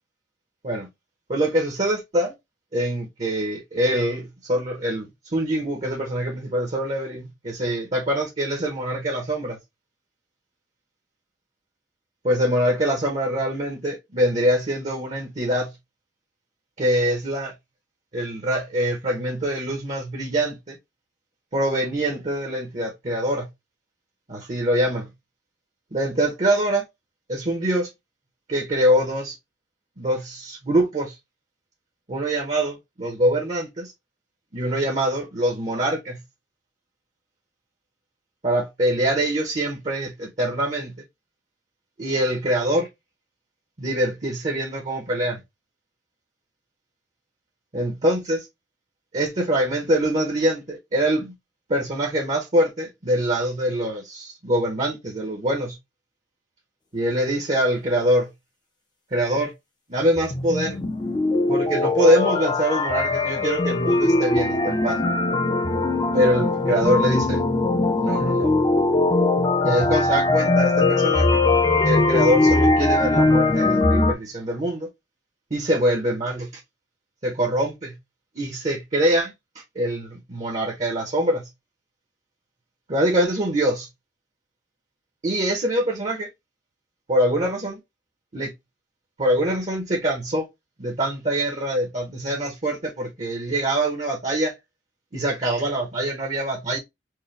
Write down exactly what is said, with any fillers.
Bueno, pues lo que sucede está en que él, solo, el Sun Jinwoo, que es el personaje principal de Solo Leveling, que se, ¿te acuerdas que él es el monarca de las sombras? Pues el monarca de las sombras realmente vendría siendo una entidad que es la, el, ra- el fragmento de luz más brillante proveniente de la entidad creadora, así lo llaman. La entidad creadora es un dios que creó dos, dos grupos, uno llamado los gobernantes y uno llamado los monarcas, para pelear ellos siempre, eternamente, y el creador divertirse viendo cómo pelean. Entonces, este fragmento de luz más brillante era el personaje más fuerte del lado de los gobernantes, de los buenos. Y él le dice al creador, creador, dame más poder, porque no podemos vencer a los monarcas, yo quiero que el mundo esté bien, esté en paz. Pero el creador le dice, no, no, no. Y ahí es cuando se da cuenta este personaje que el creador solo quiere ver la muerte y perdición del mundo y se vuelve malo, se corrompe y se crea el monarca de las sombras. Básicamente es un dios. Y ese mismo personaje, por alguna razón, le, por alguna razón se cansó de tanta guerra, de, tan- de ser más fuerte, porque él llegaba a una batalla y se acababa la batalla, no había batalla.